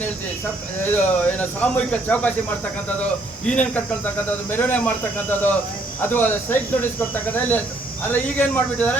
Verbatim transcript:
ಸಾಮೂಹಿಕ ಚೌಕಾಸಿ ಮಾಡ್ತಕ್ಕಂಥದ್ದು, ಯೂನಿಯನ್ ಕಟ್ಕೊಳ್ತಕ್ಕಂಥದ್ದು, ಮೆರವಣಿಗೆ ಮಾಡ್ತಕ್ಕಂಥದ್ದು ಅಥವಾ ಸ್ಟ್ರೈಕ್ ನೋಟಿಸ್ ಕೊಡ್ತಕ್ಕಂಥ. ಆದರೆ ಈಗೇನು ಮಾಡಿಬಿಟ್ಟಿದ್ದಾರೆ,